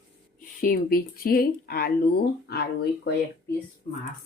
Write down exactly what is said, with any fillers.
শিম বিচি, আলু আর ওই কয়েক পিস মাছ।